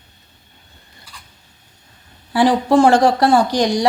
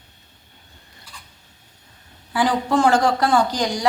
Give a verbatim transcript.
ഞാൻ ഉപ്പും മുളകും ഒക്കെ നോക്കി എല്ലാം